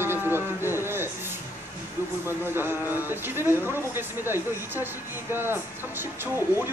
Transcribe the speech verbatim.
들어왔기 때문에 그 볼만도 하지 않을까. 아, 기대는 걸어보겠습니다. 이거 이 차 시기가 삼십 초 오십육